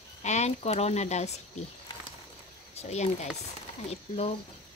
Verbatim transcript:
and Coronadal City. So yan guys, ang itlog